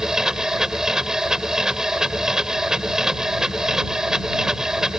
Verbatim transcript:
(no speech)